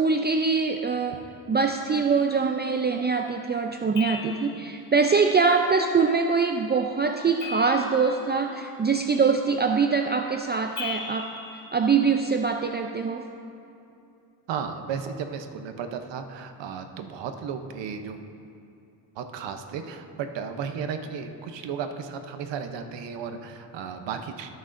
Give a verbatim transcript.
School के ही अ, बस थी वो जो हमें लेने आती थी और छोड़ने आती थी। वैसे क्या आपका स्कूल में कोई बहुत ही ख़ास दोस्त था, जिसकी दोस्ती अभी तक आपके साथ है, आप अभी भी उससे बातें करते हो? हाँ, वैसे जब मैं स्कूल में पढ़ता था अ, तो बहुत लोग थे जो बहुत ख़ास थे। बट वही है ना कि कुछ लोग आपके साथ हमेशा रह जाते हैं और अ, बाकी